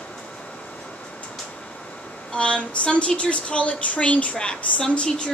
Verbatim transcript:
Um, some teachers call it train tracks. Some teachers